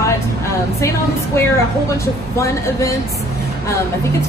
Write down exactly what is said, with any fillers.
Um, Saint Elmo's Square, a whole bunch of fun events. Um, I think it's